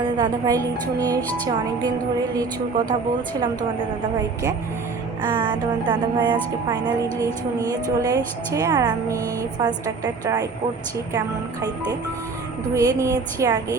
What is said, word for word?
তোমাদের দাদাভাই লিচু নিয়ে এসছে, অনেকদিন ধরে লিচুর কথা বলছিলাম তোমাদের দাদাভাইকে। তোমাদের দাদাভাই আজকে ফাইনালি লিচু নিয়ে চলে এসছে, আর আমি ফার্স্ট একটা ট্রাই করছি কেমন খাইতে। ধুয়ে নিয়েছি আগে,